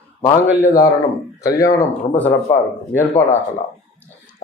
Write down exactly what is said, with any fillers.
மாங்கல்ய தாரணம், கல்யாணம் ரொம்ப சிறப்பாக இருக்கும், ஏற்பாடாகலாம்.